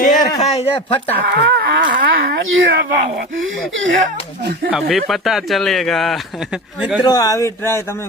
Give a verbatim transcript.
તેર ખાઈ જાય ફટાફટ ये बाबा अभी पता चलेगा। मित्रों આવી ટ્રાય તમે